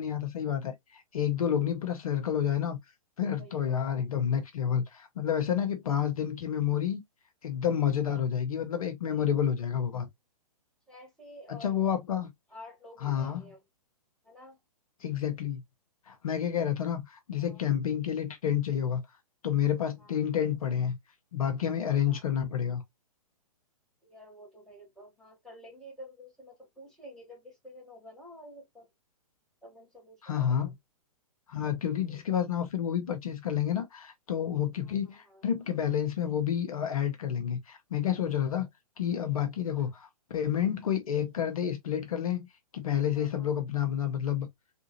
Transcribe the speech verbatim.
नहीं आता, सही बात है। एक दो लोग नहीं, पूरा सर्कल हो जाए ना, फिर तो यार एकदम नेक्स्ट लेवल। मतलब ऐसा ना कि पांच दिन की मेमोरी एकदम मजेदार हो जाएगी, मतलब एक मेमोरेबल हो जाएगा वो बात। ऐसे अच्छा वो आपका, आठ लोग हो हाँ जाएंगे अब, है ना। Exactly exactly. मैं क्या कह रहा था ना, जैसे हाँ कैंपिंग के लिए टेंट चाहिए होगा, तो मेरे पास हाँ। तीन टेंट पड़े हैं, बाकी हमें अरेंज हाँ करना पड़ेगा। यार वो तो मेरे पास, हाँ कर लेंगे इधर उधर से, मतलब पूछ लेंगे जब डिस्कशन होगा ना हमारे सबका, तब उनसे पूछ हाँ लेंगे। हाँ हाँ, क्योंकि जिसके पास ना हो फिर वो भी परचेज कर लेंगे ना, तो वो हाँ क्योंकि हाँ हाँ ट्रिप के बैलेंस में वो भी ऐड कर लेंगे। मैं क्या सोच रहा था कि अ, बाकी देखो, पेमेंट कोई एक कर दे, स्प्लिट कर लें, कि पहले से ही हाँ सब हाँ। लोग अपना अपना मतलब